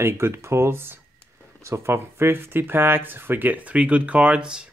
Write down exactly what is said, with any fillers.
any good pulls. So for fifty packs, if we get three good cards,